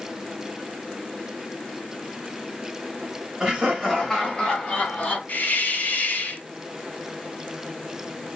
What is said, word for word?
Shh.